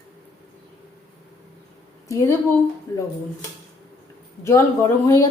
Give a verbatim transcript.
দিয়ে দেবো লবণ। জল গরম হয়ে গেছে।